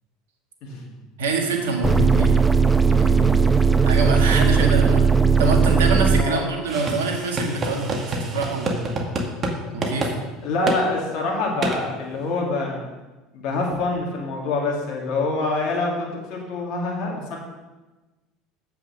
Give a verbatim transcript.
هي دي الفكره برضه. حاجه بقى طب انت بتعمل نفس الكلام برضه لو لو انا ماسك اوكي. لا لا الصراحة ب... اللي هو ب... بهاف فن في الموضوع، بس اللي هو يا لو كنت خسرته ها ها ها بس